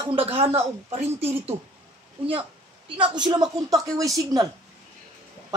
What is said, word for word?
akong naghana og parinti dito. Unya, di na ako sila makontak kay way signal.